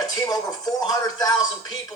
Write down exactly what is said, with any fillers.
A team over four hundred thousand people.